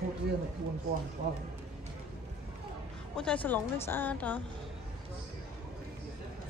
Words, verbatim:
một riêng là buồn con con ôi trời salon đấy sao ta